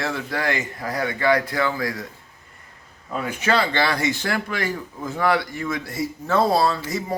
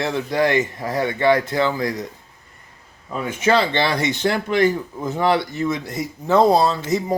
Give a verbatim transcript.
The other day, I had a guy tell me that on his chunk gun, he simply was not, you would, he, no one, he more